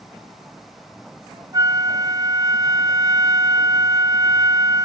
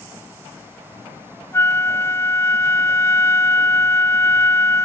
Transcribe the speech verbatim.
(no speech)